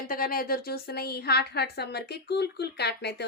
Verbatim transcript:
ఎంతగానో ఎదురు చూస్తున్న ఈ హాట్ హాట్ సమ్మర్ కి కూల్ కూల్ కాటన్ అయితే